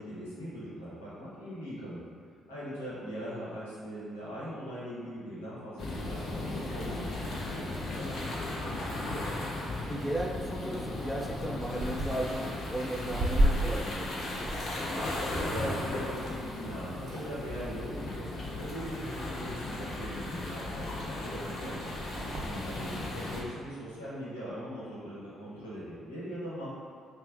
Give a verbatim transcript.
resmi duyurular bakmak ilgi yıkanır. Ayrıca yerel haber sitelerinde aynı olayla ilgili birden fazla fotoğraf bulunabilir. Peki yerel bir fotoğrafın gerçekten mahallenin ardından olmadığını anlamak kolay mı? Ancak eğer sosyal medya arama motorlarında kontrol edilebilir ya da